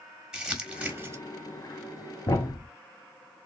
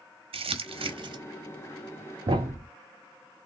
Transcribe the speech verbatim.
(no speech)